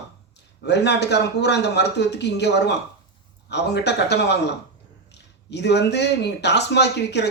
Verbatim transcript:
வெளிநாட்டுக்காரன் பூரா இந்த மருத்துவத்துக்கு இங்கே வருவான், அவங்ககிட்ட கட்டணம் வாங்கலாம். இது வந்து நீ டாஸ்மாக் விற்கிற